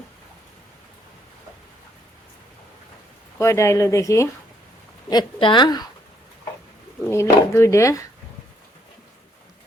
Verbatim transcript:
কয়টা এলো দেখি, একটা নিল দুইটা